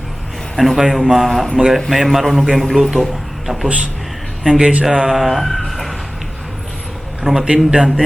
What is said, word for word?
ano kayo, ma, mag, may marunong kayo magluto. Tapos, yan guys, ah, uh, matindan.